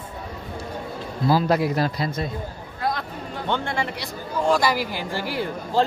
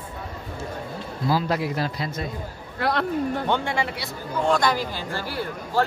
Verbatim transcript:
ममताको एकजना फ्यान चाहिँ ममता नानीको यस्तो दामी फ्यान छ कि